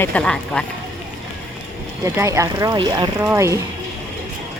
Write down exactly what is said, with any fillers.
ในตลาดก่อนจะได้อร่อยอร่อย